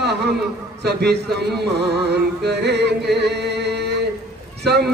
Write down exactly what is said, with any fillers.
हम सभी सम्मान करेंगे। सम